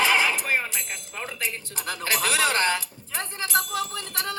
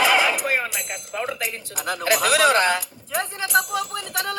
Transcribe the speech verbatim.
Powder తగిలించు. చేసిన తప్పు ఒప్పుకుని తన